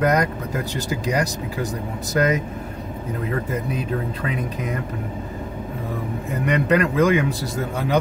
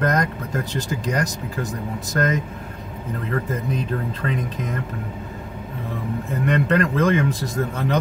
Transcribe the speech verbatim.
back, but that's just a guess because they won't say. You know, he hurt that knee during training camp, and um, and then Bennett Williams is the, another